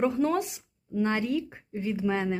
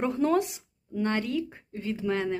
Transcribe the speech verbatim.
Прогноз на рік від мене.